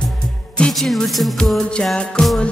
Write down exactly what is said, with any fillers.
teaching roots and culture, culture.